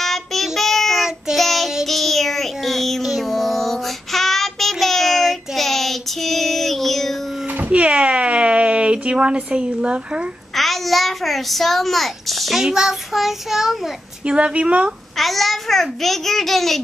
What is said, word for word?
Happy birthday, dear Emo. Happy birthday to you. Yay! Do you want to say you love her? I love her so much. I love her so much. You love Emo? I love her bigger than a